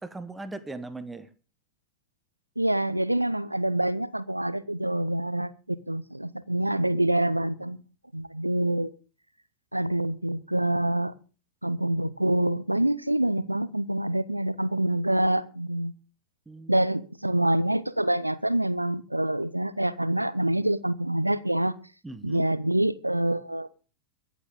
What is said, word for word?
Eh, kampung adat ya namanya ya? Iya, jadi memang ada banyak kampung adat di Jawa Barat gitu. Salah satunya ada di daerah Banten, Manado, ada juga Kampung Buku. Banyak sih, banyak banget kampung adatnya, ada Kampung Naga. Hmm. Dan Hmm. semuanya itu kebanyakan memang eh, misalnya kayak karena namanya juga kampung adat ya. Mhm. Jadi eh,